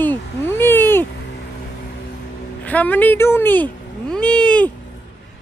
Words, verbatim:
Nee. Gaan we niet doen, niet. Nee.